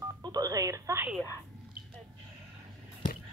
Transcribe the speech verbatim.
خطأ غير صحيح.